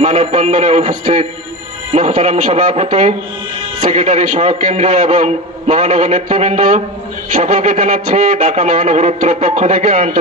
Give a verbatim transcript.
মানববন্ধনে উপস্থিত মোহতারাম সভাপতি, সেক্রেটারি সহ কেন্দ্রীয় এবং মহানগর নেতৃবৃন্দ সকলকে জানাচ্ছি ঢাকা মহানগর উত্তরের পক্ষ থেকে